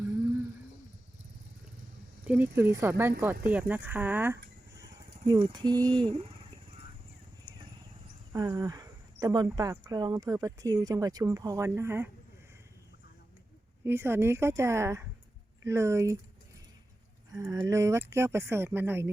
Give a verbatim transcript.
ที่นี่คือรีสอร์ทบ้านเกาะเตียบนะคะอยู่ที่ตำบลปากคลองอำเภอประทิวจังหวัดชุมพรนะคะรีสอร์ทนี้ก็จะเลยเลยวัดแก้วประเสริฐมาหน่อยนึง